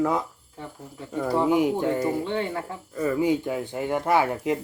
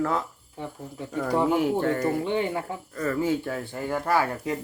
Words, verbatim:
เนาะครับผมก็ติดต่อมาพูดโดยตรงเลยนะครับเออมีใจใส่ศรัทธาอยากเฮ็ด